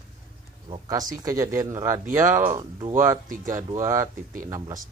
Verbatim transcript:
Lokasi kejadian radial dua tiga dua titik enam belas